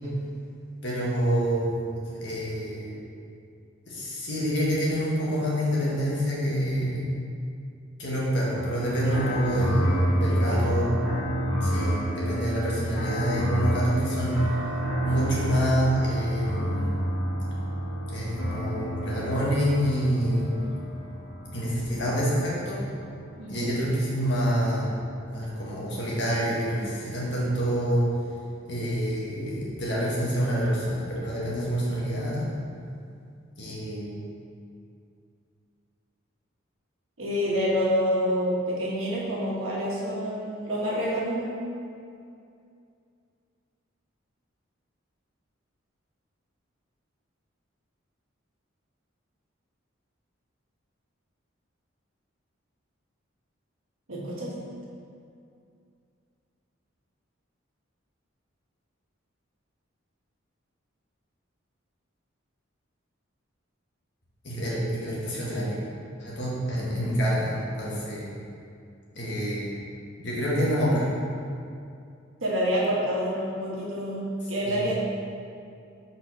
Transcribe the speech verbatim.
pero eh, sí diría que tienen un poco más de independencia que, que los perros, pero depende un poco del, del gato. Sí, depende de la personalidad. Hay algunos gatos que son mucho más em, eh, como regalones y, y necesitan de ese afecto, y hay otros que son más, más como solitarios y no necesitan tanto eh, de la presencia de una persona, en verdad depende de su personalidad. Y Y de los pequeñines, como cuáles son los más regalones. ¿Me escuchas? y que, y que la estación del año, sobre todo en, en mi carga. Entonces, eh, yo creo que es lo más bueno. Se me había cortado un poquito. Que venga Sí. bien.